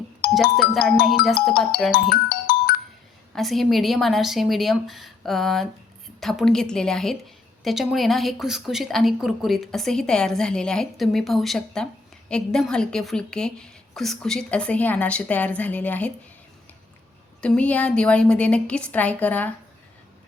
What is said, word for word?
जास्त जाड नाही जास्त पातळ नाही, असे हे मीडियम अनारसे मीडियम थापून घेतलेले आहेत. त्याच्यामुळे ना हे खुसखुशीत आणि कुरकुरीत असेही तयार झालेले आहेत. तुम्ही पाहू शकता एकदम हलके फुलके खुसखुशीत असे हे अनारसे तयार झालेले आहेत. तुम्ही या दिवाळीमध्ये नक्कीच ट्राय करा.